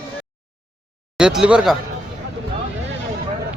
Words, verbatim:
घेतली बरं का.